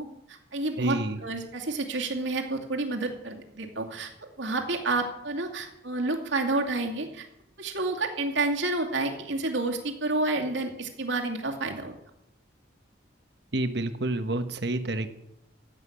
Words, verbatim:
ये बहुत जी। अ, ऐसी सिचुएशन में है तो थोड़ी मदद कर दे देता हूँ। तो वहाँ पे आपका ना अ, लोग फ़ायदा उठाएँगे। कुछ लोगों का इंटेंशन होता है कि इनसे दोस्ती करो एंड देन इसके बाद इनका फ़ायदा उठाओ। जी, बिल्कुल, बहुत सही तरी